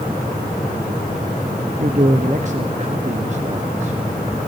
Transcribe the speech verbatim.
You're doing an excellent job in this class.